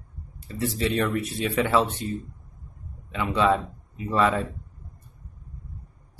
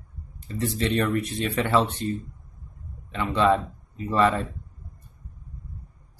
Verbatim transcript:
if this video reaches you, if it helps you, then I'm glad. I'm glad I